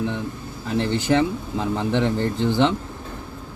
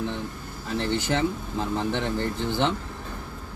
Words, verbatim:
అనే విషయం మనమందరం వెయిట్ చూద్దాం.